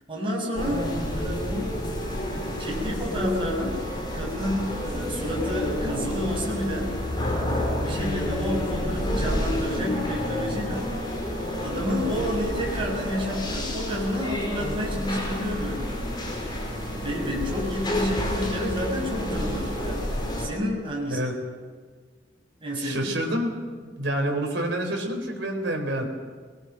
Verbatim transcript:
Ondan sonra çektiği fotoğraflarda kadının suratı kasılı olsa bile bir şekilde o fotoğrafı canlandıracak bir teknolojiyle adamın o anıyı tekrardan yaşattı. O kadını hatırlatmaya çalıştırıyor. Benim, benim çok iyi bir şekilde yani zaten çok tanıdım. Senin hangisi? Evet. Şaşırdım. Yani onu söylemene şaşırdım çünkü benim de en beğendim.